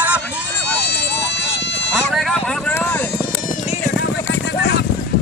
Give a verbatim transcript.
ออกเลยครับออกเลย